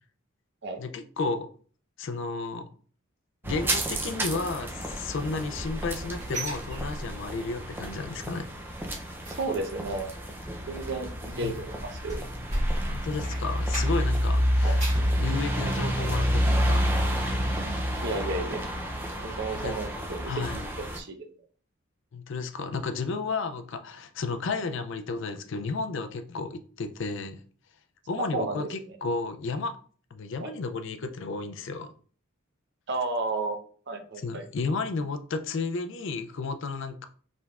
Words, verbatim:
で、はい。結構、その、現実的にはそんなに心配しなくても東南アジア回れるよって感じなんですかね。そうですね、もう、全然いけると思いますけど。本当ですか？すごいなんか、有益な情報もらったというか、いやいやいや、そのいや、点は本当にぜひ行ってはい。ほしいですね。本当ですか？なんか自分は、なんか、その海外にあんまり行ったことないんですけど、日本では結構行ってて、あ、主にそうな僕は結んですね。構山、あの山に登りに行くっていうのが多いんですよ。ああ、はいはいそのはい。山に登ったついでに、ふもとのなんか